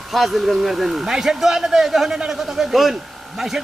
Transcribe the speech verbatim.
ফাজিল গঙ্গার জানি মাইশের দোয়ানে তো যখন না কথা কই কোন মাইশের